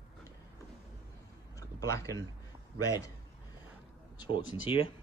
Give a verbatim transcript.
Black and red sports interior.